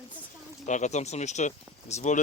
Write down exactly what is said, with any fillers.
Tak, a tam są jeszcze zwolennicy.